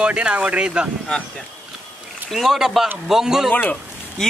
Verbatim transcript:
ఒకటి నాకు ఒకటి ఇద్దాం ఇంకోటి అబ్బా బొంగులు